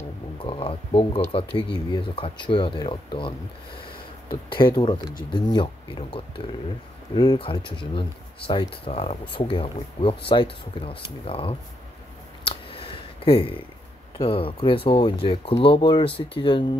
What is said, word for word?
뭔가가 뭔가가 되기 위해서 갖춰야 될 어떤 또 태도라든지 능력 이런 것들을 가르쳐주는 사이트다라고 소개하고 있고요. 사이트 소개 나왔습니다. 오케이. 자, 그래서 이제 글로벌 시티즌